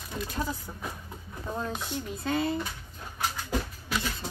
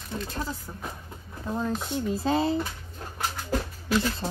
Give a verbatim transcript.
여기 찾았어. 이거는 십이 세 이십사.